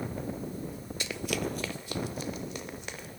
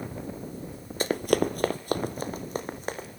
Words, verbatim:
(no speech)